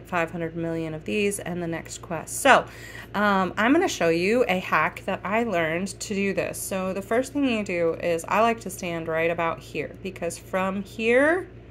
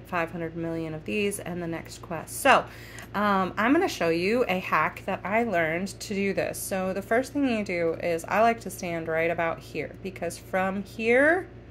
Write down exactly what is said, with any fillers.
five hundred million of these and the next quest. So um, I'm going to show you a hack that I learned to do this. So the first thing you do is I like to stand right about here, because from here